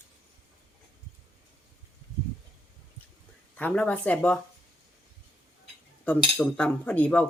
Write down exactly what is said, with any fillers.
ถามแล้วว่าแซ่บบ่ต้มส้มตำพอดีเบ้า